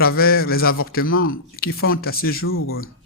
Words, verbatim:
travers les avortements qui font à ce jour